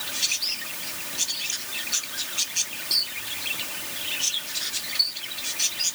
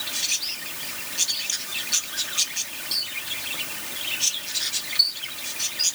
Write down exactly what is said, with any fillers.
(no speech)